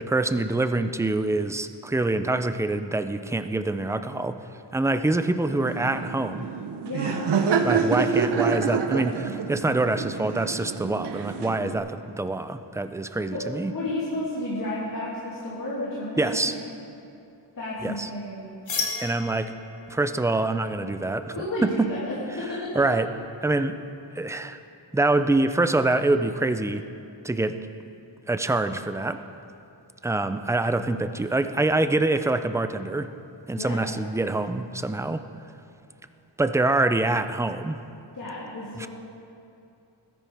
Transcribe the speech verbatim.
person you're delivering to is clearly intoxicated that you can't give them their alcohol. And like, these are people who are at home. Yeah. Like, why can't, why is that? I mean, it's not DoorDash's fault, that's just the law. But like, why is that the, the law? That is crazy to me. What are you supposed to do, drive back to the store? Return yes. That's yes. Insane. And I'm like, first of all, I'm not going to do that. Who would do that? Right. I mean, that would be, first of all, that it would be crazy to get a charge for that. Um, I, I don't think that you, I, I, I get it if you're like a bartender and someone has to get home somehow, but they're already at home. Yeah.